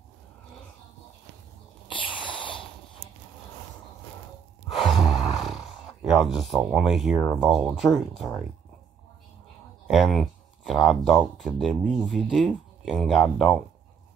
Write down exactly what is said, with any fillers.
Y'all just don't want to hear the whole truth, right? And God don't condemn you if you do, and God don't